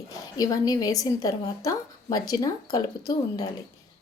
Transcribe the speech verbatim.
ఇవన్నీ వేసిన తర్వాత మధ్యన కలుపుతూ ఉండాలి.